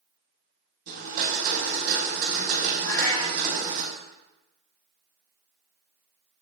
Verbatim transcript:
(no speech)